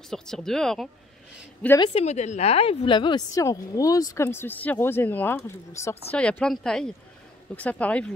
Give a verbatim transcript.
sortir dehors. Hein. Vous avez ces modèles-là et vous l'avez aussi en rose comme ceci, rose et noir. Je vais vous le sortir, il y a plein de tailles. Donc ça pareil, vous